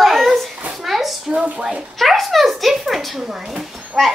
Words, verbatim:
Mine is strawberry. Hers smells different to mine. Right.